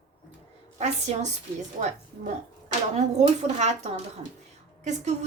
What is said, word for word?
Patience, please. Ouais, bon. Alors, en gros, il faudra attendre. Qu'est-ce que vous